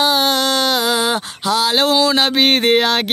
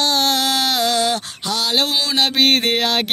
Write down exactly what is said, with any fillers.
हालो नबी दे आगे